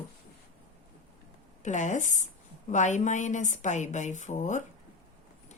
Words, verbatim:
plus y minus pi by four